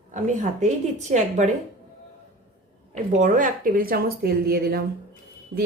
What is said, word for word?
আমি হাতেই দিচ্ছি একবারে, এই বড় এক টেবিল চামচ তেল দিয়ে দিলাম।